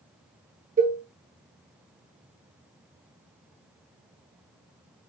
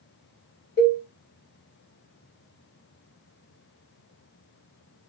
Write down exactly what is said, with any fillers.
(no speech)